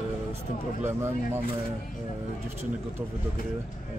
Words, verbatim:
z tym problemem. Mamy dziewczyny gotowe do gry.